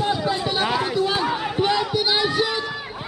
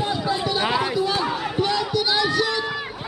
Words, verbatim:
twenty-nine shoot.